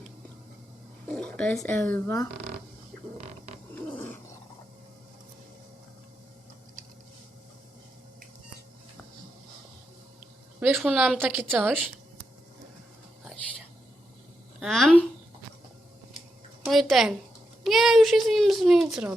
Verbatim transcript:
Space Elva. Wyszło nam takie coś. Patrzcie. Tam. No i ten. Nie, już jest z nim nic robić.